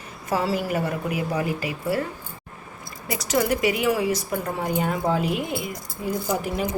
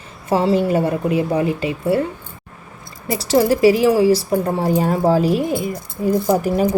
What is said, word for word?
ஃபார்மிங்கில் வரக்கூடிய poly type. Next வந்து பெரியவங்க யூஸ் பண்ணுற மாதிரியான பாலி. இது பார்த்திங்கன்னா